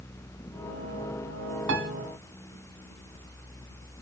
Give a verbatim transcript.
(no speech)